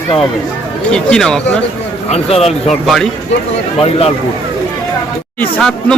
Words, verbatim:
হবে। কি কি নাম আপনার? আনসার আলী সরকার, বাড়ি বাড়ি লালপুর। সাত